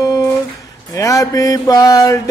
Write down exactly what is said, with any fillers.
Happy birthday.